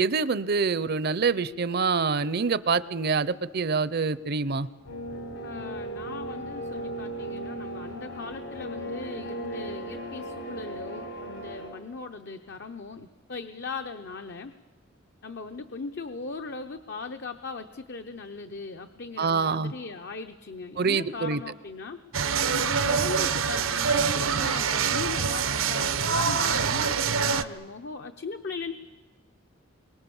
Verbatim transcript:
எது வந்து ஒரு நல்ல விஷயமா நீங்க பார்த்தீங்க? அத பத்தி ஏதாவது தெரியுமா? ஆ நான் வந்து சொல்லி பார்த்தீங்கன்னா, நம்ம அந்த காலத்தில வந்து இருந்த இயற்கை சூழலும், அந்த மண்ணோடது தரமும் இப்ப இல்லாதனால, நம்ம வந்து கொஞ்சம் ஓரளவு பாதுகாப்பா வச்சுக்கிறது நல்லது, அப்படிங்கிற ஆ. மாதிரி ஆயிடுச்சுங்க. என்ன புரியுது, காரணம் புரியுது. அப்படின்னா, இப்ப குழந்தைக்கு பார்த்தீங்க அப்படின்னா, இந்த மீனெல்லாம் இருக்கு இல்லைங்களா? அந்த மீன் வந்து அந்த முகம் சின்ன பிள்ளையில